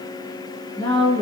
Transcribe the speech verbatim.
Now